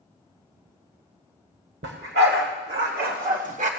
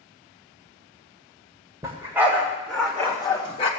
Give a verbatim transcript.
(no speech)